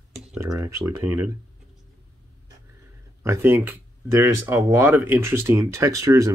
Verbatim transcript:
that are actually painted. I think there's a lot of interesting textures and